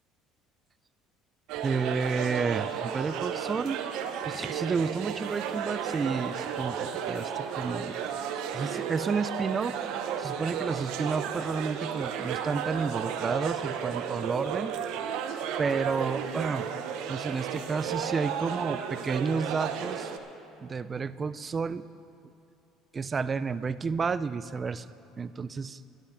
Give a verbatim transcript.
Eh, Better Call Saul, pues si, si te gustó mucho Breaking Bad, sí, como que te quedaste como... Es, es un spin-off, se supone que los spin-off pues realmente como que no están tan involucrados en cuanto al orden, pero ah, pues en este caso sí hay como pequeños datos de Better Call Saul que salen en Breaking Bad y viceversa. Entonces,